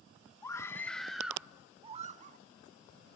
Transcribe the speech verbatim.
(no speech)